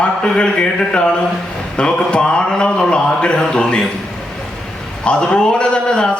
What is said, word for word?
പാട്ടുകൾ കേട്ടിട്ടാണ് നമുക്ക് പാടണമെന്നുള്ള ആഗ്രഹം തോന്നിയത്. അതുപോലെ തന്നെ